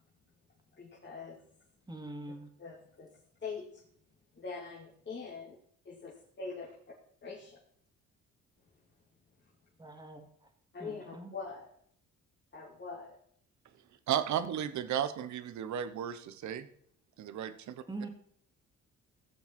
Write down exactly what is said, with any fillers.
because the, Mm. the, the state that I'm in is a state of frustration. Right. I mean, mm-hmm. at what? At what? I, I believe that God's going to give you the right words to say and the right temperament. Mm-hmm.